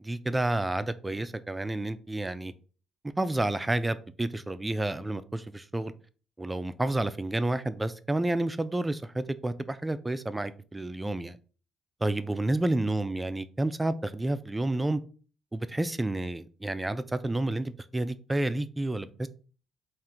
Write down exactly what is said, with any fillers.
دي كده عادة كويسة كمان إن أنتِ يعني محافظة على حاجة بتبتدي تشربيها قبل ما تخشي في الشغل، ولو محافظة على فنجان واحد بس كمان يعني مش هتضر صحتِك وهتبقى حاجة كويسة معاكِ في اليوم يعني. طيب وبالنسبة للنوم، يعني كام ساعة بتاخديها في اليوم نوم، وبتحسي إن يعني عدد ساعات النوم اللي أنتِ بتاخديها دي كفاية ليكِ والّا بتحسي